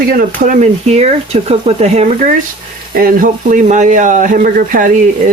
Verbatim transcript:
I'm going to put them in here to cook with the hamburgers, and hopefully my uh, hamburger patty is